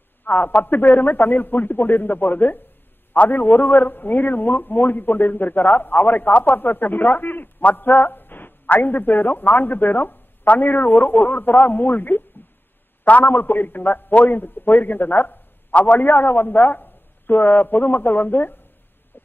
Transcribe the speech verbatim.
பத்து பேருமே தண்ணீர் குளித்துக் கொண்டிருந்த பொழுது அதில் ஒருவர் நீரில் மூழ்கி கொண்டிருந்திருக்கிறார். அவரை காப்பாற்ற சென்ற மற்ற ஐந்து பேரும் நான்கு பேரும் தண்ணீரில் ஒரு ஒருத்தராக மூழ்கி காணாமல் போயிருக்கின்ற போயிருக்கின்றனர். அவ்வழியாக வந்த பொதுமக்கள் வந்து